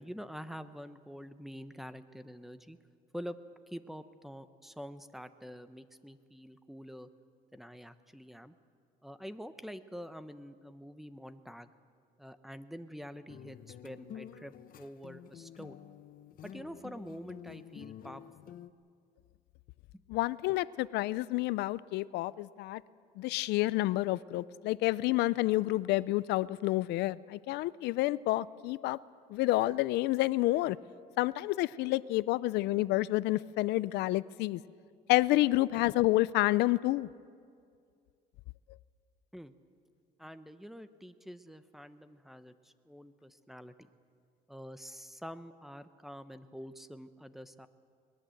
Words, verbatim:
You know, I have one called Main Character Energy, full of K-pop th- songs that uh, makes me feel cooler than I actually am. Uh, I walk like uh, I'm in a movie montage, uh, and then reality hits when I trip over a stone. But you know, for a moment, I feel powerful. One thing that surprises me about K-pop is that the sheer number of groups. Like every month, a new group debuts out of nowhere. I can't even po- keep up with all the names anymore. Sometimes I feel like K-pop is a universe with infinite galaxies. Every group has a whole fandom too. Hmm. And uh, you know, it teaches uh, fandom has its own personality. Uh, some are calm and wholesome, others are